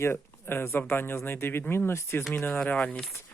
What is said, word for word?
Є завдання «Знайди відмінності», змінена реальність.